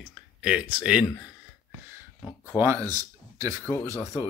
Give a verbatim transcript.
It's in. Not quite as difficult as I thought.